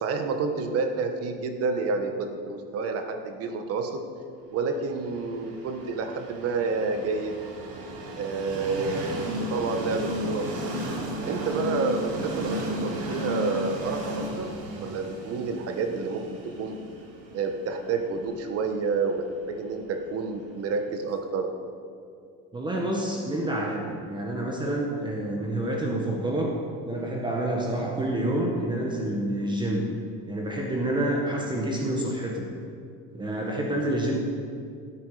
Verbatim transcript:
صحيح ما كنتش بارع فيه جدًا، يعني كنت مستواي إلى حد كبير متوسط، ولكن كنت إلى حدٍ ما جيد. آآ طبعًا لعب الكورة. أنت بقى بتحب الأنشطة اللي فيها حركة أكتر والّا بتميل للحاجات اللي ممكن تكون آآ بتحتاج هدوء شوية وبتحتاج إن أنت تكون مركّز أكتر؟ والله بُص، من ده على ده، يعني أنا مثلًا آآ من هواياتي المفضلة اللي أنا باحب أعملها بصراحة كل يوم إن أنا أنزل الgym، يعني باحب إن أنا أحسّن جسمي وصحتي، ب باحب أنزل الgym